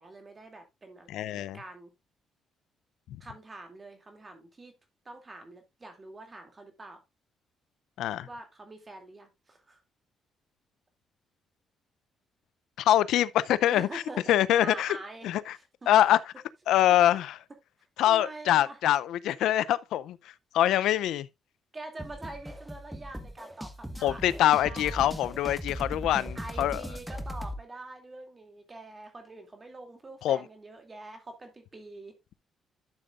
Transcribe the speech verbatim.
เลยไม่ได้แบบเป็นอะไร เป็นเออ การ คำถามเลย คำถามที่ ท ต้องถาม แล้วอยากรู้ว่าถามเขาหรือเปล่า? อว่าา เขามีแฟนหรือยัง? เท่าที่ น่าอาย อา ๆ เอ่อ เทท่า ำไมลจาก ่ะ? จากวิจารณญาณผม เขายังไม่มี แกจะมาใช้วิจารณญาณในการตอบคำถผมามติดตามไอจีเขา ผมดูไอจีเขาทุกวัน ไอเขา จีก็ตอบไม่ได้เรื่องนี้แก คนอื่นเขาไม่ลงรูป แฟผม นกันเยอะแยะ คบกันปี ๆ